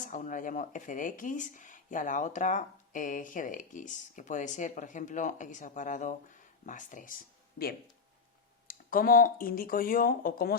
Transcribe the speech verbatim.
a una la llamo f de x y a la otra eh, g de x, que puede ser, por ejemplo, x al cuadrado más tres. Bien, ¿cómo indico yo o cómo